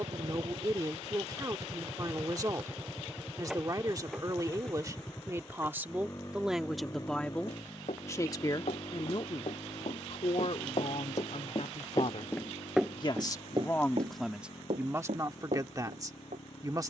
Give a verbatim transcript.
The noble idiom will count in the final result, as the writers of early English made possible the language of the Bible, Shakespeare, and Milton. Poor, wronged, unhappy father. Yes, wronged, Clement. You must not forget that. You must